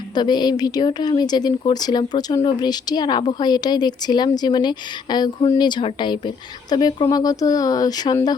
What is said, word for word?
তবে এই ভিডিওটা আমি যেদিন করছিলাম প্রচণ্ড বৃষ্টি আর আবহাওয়া এটাই দেখছিলাম যে মানে ঘূর্ণিঝড় টাইপের। তবে ক্রমাগত সন্ধ্যা